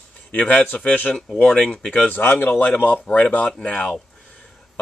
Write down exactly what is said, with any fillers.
You've had sufficient warning, because I'm going to light them up right about now.